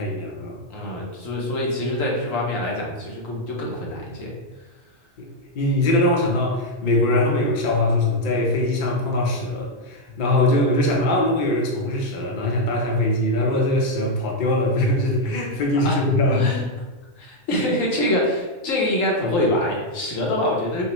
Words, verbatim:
嗯，所以所以其实在这方面来讲，其实更就更困难一些。你你这个让我想到美国人他们有个笑话，说什么在飞机上碰到蛇，然后我就我就想到啊，如果有人宠是蛇，然后想搭乘飞机，那如果这个蛇跑丢了，不就是飞机失啊，误掉了？这个这个应该不会吧？蛇的话，我觉得